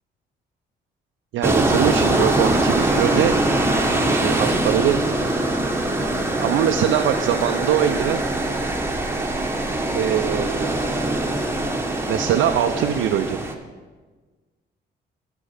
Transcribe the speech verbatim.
Yani bizim için böyle katlanılır. Ama mesela bak zamanında o eldiven eee, mesela altı bin euroydu.